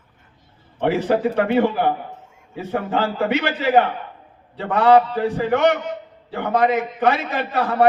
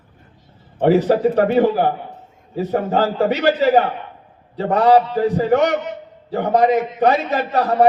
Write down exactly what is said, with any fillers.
और ये सत्य तभी होगा, ये संविधान तभी बचेगा जब आप जैसे लोग, जब हमारे कार्यकर्ता हमारे